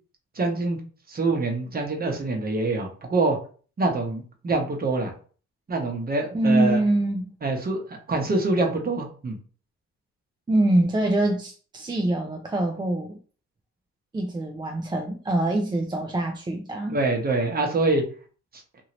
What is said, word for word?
将近十五年、将近二十年的也有，不过那种量不多了，那种的呃、嗯、呃数款式数量不多，嗯嗯，所以就既有的客户一直完成，呃，一直走下去这样。对对啊，所以